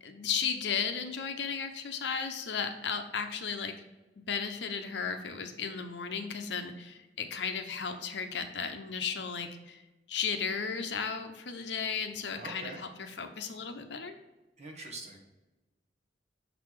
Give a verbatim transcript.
She did enjoy getting exercise, so that out actually, like, benefited her if it was in the morning, 'cause then it kind of helped her get that initial, like, jitters out for the day, and so it kind of Okay. helped her focus a little bit better. Interesting.